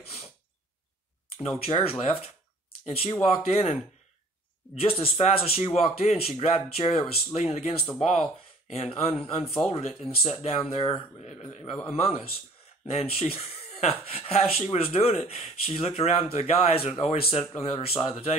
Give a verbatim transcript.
no chairs left. And she walked in, and just as fast as she walked in, she grabbed a chair that was leaning against the wall and un unfolded it and sat down there among us. And then she, as she was doing it, she looked around at the guys that always sat on the other side of the table.